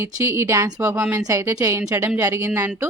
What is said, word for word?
ఇచ్చి ఈ dance performance అయితే చేయించడం జరిగిందంటూ